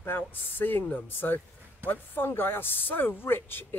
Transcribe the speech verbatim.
about seeing them. So like fungi are so rich